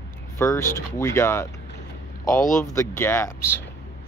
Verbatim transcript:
First, we got all of the gaps